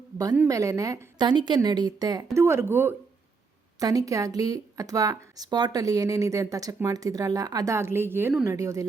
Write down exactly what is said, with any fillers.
ಬಂದ ಮೇಲೆನೆ ತನಿಖೆ ನಡೆಯುತ್ತೆ. ಇದುವರೆಗೂ ತನಿಖೆ ಆಗಲಿ ಅಥವಾ ಸ್ಪಾಟಲ್ಲಿ ಏನೇನಿದೆ ಅಂತ ಚೆಕ್ ಮಾಡ್ತಿದ್ರಲ್ಲ, ಅದಾಗಲಿ ಏನು ನಡೆಯೋದಿಲ್ಲ.